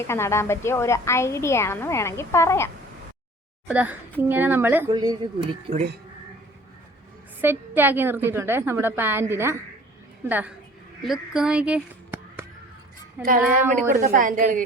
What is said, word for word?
ഒക്കെ നടാൻ പറ്റിയ ഒരു ഐഡിയ ആണെന്ന് വേണമെങ്കിൽ പറയാം. അതാ ഇങ്ങനെ നമ്മൾ സെറ്റാക്കി നിർത്തിയിട്ടുണ്ട് നമ്മുടെ പാൻറ്റിന്. ഉണ്ടാ ലുക്ക് നോക്കിയേ.